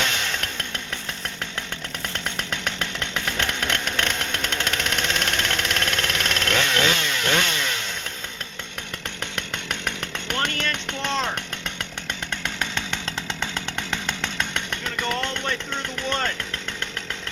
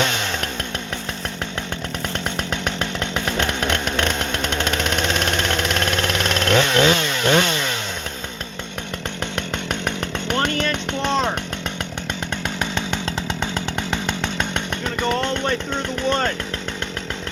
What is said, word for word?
twenty inch bar. It's going to go all the way through the wood.